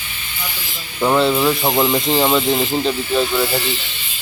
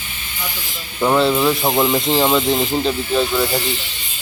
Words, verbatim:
তো আমরা এভাবে সকল মেশিন আমরা যে মেশিনটা বিক্রয় করে থাকি